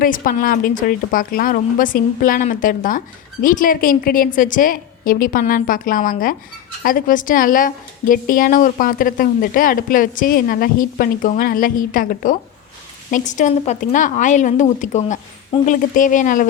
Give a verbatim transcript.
Surprise பண்ணலாம் அப்படின்னு சொல்லிட்டு பார்க்கலாம். ரொம்ப சிம்பிளான மெத்தட் தான். வீட்டில் இருக்க இன்க்ரீடியன்ட்ஸ் வச்சு எப்படி பண்ணலான்னு பார்க்கலாம் வாங்க. அதுக்கு ஃபஸ்ட்டு நல்லா கெட்டியான ஒரு பாத்திரத்தை வந்துட்டு அடுப்பில் வச்சு நல்லா ஹீட் பண்ணிக்கோங்க. நல்லா ஹீட் ஆகட்டும். நெக்ஸ்ட்டு வந்து பார்த்திங்கன்னா ஆயில் வந்து ஊற்றிக்கோங்க. உங்களுக்கு தேவையான அளவு